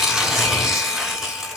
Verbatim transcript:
(no speech)